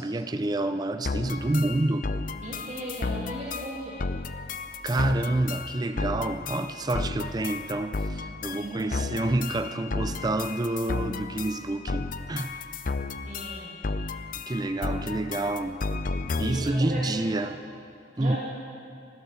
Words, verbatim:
sabia que ele é a maior distância do mundo. Caramba, que legal. Olha que sorte que eu tenho, então. Eu vou conhecer um cartão postal do, do Guinness Book. Que legal, que legal. Isso de dia. Hum.